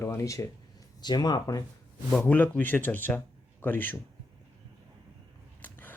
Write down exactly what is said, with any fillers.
કરવાની છે, જેમાં આપણે બહુલક વિશે ચર્ચા કરીશું।